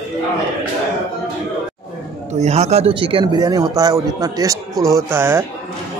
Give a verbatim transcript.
तो यहाँ का जो चिकन बिरयानी होता है वो जितना टेस्टफुल होता है